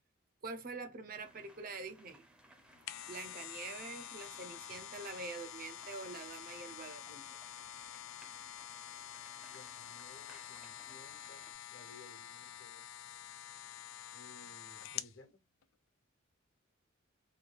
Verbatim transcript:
¿Cuál fue la primera película de Disney? ¿Blancanieves, La Cenicienta, La Bella Durmiente o La Dama y el Vagabundo? ¿La Cenicienta?